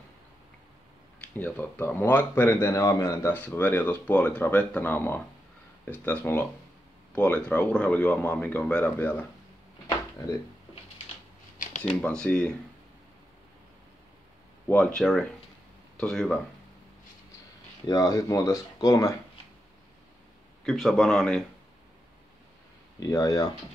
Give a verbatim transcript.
Ja tota, mulla on aika perinteinen aamiainen tässä. Mä vedin jo tossa puoli litraa vettä naamaa. Ja sitten tässä mulla on puoli litraa urheilujuomaa, minkä mä vedän vielä. Eli Chimpanzee Wild Cherry. Tosi hyvä. Ja sit mulla on tässä kolme kypsää banaania. Ja, ja